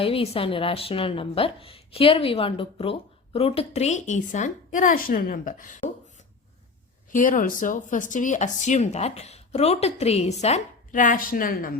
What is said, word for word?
five is an irrational number. Here we want to prove root three is an irrational number. So here also first we assume that root three is an rational number.